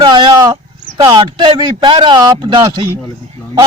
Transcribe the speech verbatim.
ਆਇਆ ਘਾਟ ਤੇ ਵੀ ਪਹਿਰਾ ਆਪਦਾ ਸੀ।